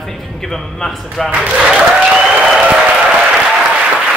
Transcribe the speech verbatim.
I think we can give them a massive round of applause.